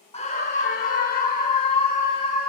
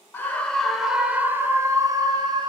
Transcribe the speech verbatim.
(no speech)